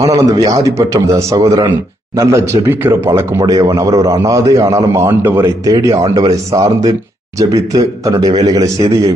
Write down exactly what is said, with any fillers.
ஆனால் அந்த வியாதி பெற்ற அந்த சகோதரன் நல்ல ஜெபிக்கிற பழக்கமுடையவன். அவர் ஒரு அனாதை, ஆனாலும் ஆண்டவரை தேடி ஆண்டவரை சார்ந்து ஜெபித்து தன்னுடைய வேலைகளை செய்து